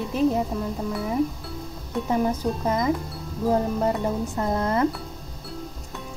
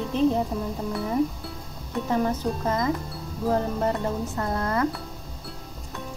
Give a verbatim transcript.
Ini ya teman-teman, kita masukkan dua lembar daun salam.